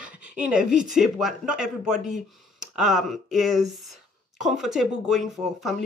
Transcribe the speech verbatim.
inevitable. Not everybody um, is comfortable going for family